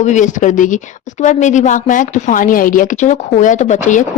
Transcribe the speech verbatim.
वो भी वेस्ट कर देगी। उसके बाद मेरे दिमाग में आया एक तूफानी आइडिया कि चलो खोया तो बचा ही है,